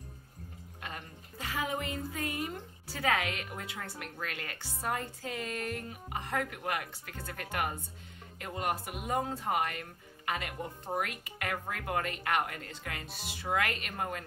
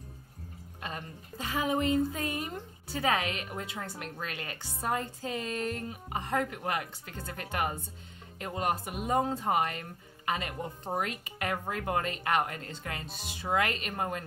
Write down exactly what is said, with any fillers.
um, the Halloween theme. Today we're trying something really exciting. I hope it works, because if it does, it will last a long time and it will freak everybody out, and it is going straight in my window.